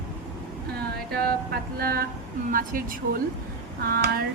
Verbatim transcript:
এটা পাতলা মাছের ঝোল আর